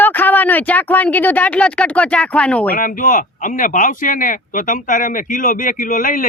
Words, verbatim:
ખાવાનો હોય, ચાખવાનું કીધું તો આટલો જ કટકો ચાખવાનો હોય. પણ આમ જો અમને ભાવશે ને તો તમ તારે અમે કિલો બે કિલો લઈ લઈએ.